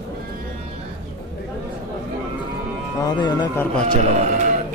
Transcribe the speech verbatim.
Sağda yana qarpatchalar bor.